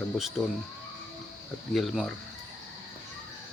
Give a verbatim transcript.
Boston at Gilmore.